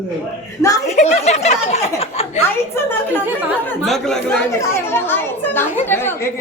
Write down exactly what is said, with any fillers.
आईचं नख लागलं.